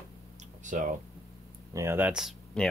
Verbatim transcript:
So, you know, that's, you know,